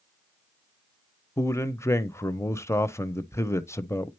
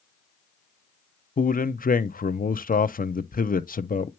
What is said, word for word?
Food and drink were most often the pivots about